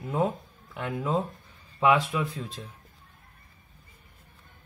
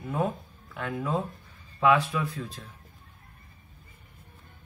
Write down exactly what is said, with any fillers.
no and no past or future.